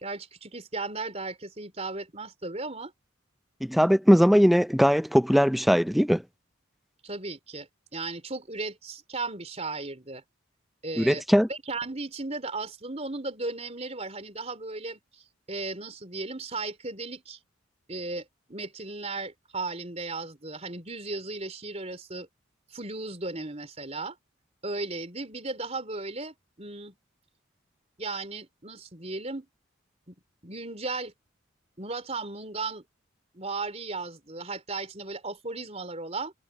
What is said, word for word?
Gerçi Küçük İskender de herkese hitap etmez tabii ama Hitap etmez ama yine gayet popüler bir şair değil mi? tabii ki. Yani çok üretken bir şairdi. Ee, Üretken? ve kendi içinde de aslında onun da dönemleri var. Hani daha böyle e, nasıl diyelim saykadelik e, metinler halinde yazdığı. Hani düz yazıyla şiir arası fluz dönemi mesela öyleydi. Bir de daha böyle hmm, yani nasıl diyelim güncel Murat Han Mungan vari yazdığı hatta içinde böyle aforizmalar olan